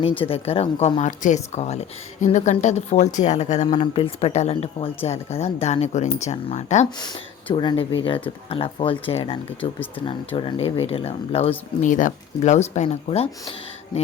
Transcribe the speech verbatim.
Inch దగ్గర ఇంకో mark చేసుకోవాలి. ఎందుకంటే అది ఫోల్డ్ చేయాలి కదా, మనం పిల్స్ పెట్టాలంటే ఫోల్డ్ చేయాలి కదా, దాని గురించి అనమాట. చూడండి వీడియో చూ అలా ఫోల్డ్ చేయడానికి చూపిస్తున్నాను. చూడండి వీడియోలో బ్లౌజ్ మీద బ్లౌజ్ పైన కూడా